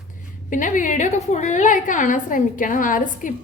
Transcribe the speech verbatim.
പിന്നെ വീഡിയോ ഒക്കെ ഫുള്ളായി കാണാൻ ശ്രമിക്കണം, ആരും സ്കിപ്പ്